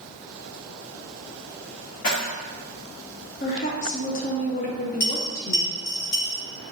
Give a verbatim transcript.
Perhaps you will tell me what it really was to you.